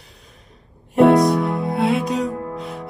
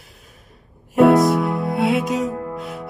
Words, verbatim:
Yes, I do.